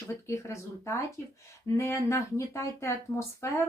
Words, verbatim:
швидких результатів, не нагнітайте атмосферу